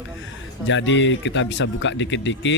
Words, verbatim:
Jadi kita bisa buka dikit-dikit.